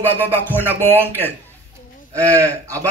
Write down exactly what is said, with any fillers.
baba bakhona bonke eh